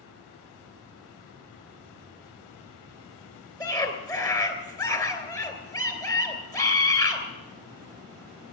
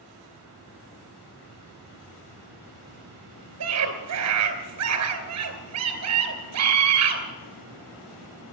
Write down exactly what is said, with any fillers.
(no speech)